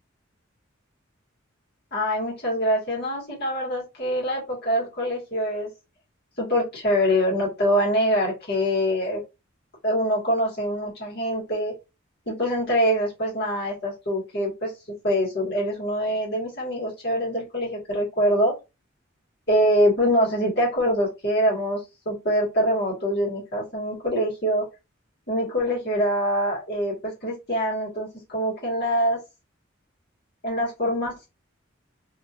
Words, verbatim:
Ay, muchas gracias. No, sí, la verdad es que la época del colegio es súper chévere. No te voy a negar que uno conoce mucha gente y pues entre esas, pues nada, estás tú que pues fue eso, eres uno de, de mis amigos chéveres del colegio que recuerdo. Eh, pues no sé si te acuerdas que éramos súper terremotos yo en mi casa, en mi colegio. Mi colegio era eh, pues cristiano, entonces como que en las, en las formas